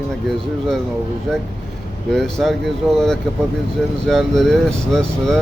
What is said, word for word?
Yine gezi üzerine olacak. Görsel gezi olarak yapabileceğiniz yerleri sıra sıra